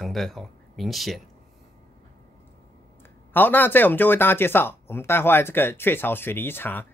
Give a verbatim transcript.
常的哦明显。好，那这我们就为大家介绍我们带回来这个雀巢雪梨茶